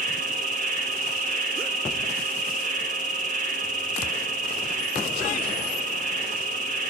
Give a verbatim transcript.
(no speech)